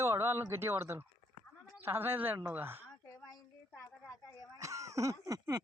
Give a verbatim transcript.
వాడు వాళ్ళని గట్టిగా పడతాను సాధన ఉండవుగా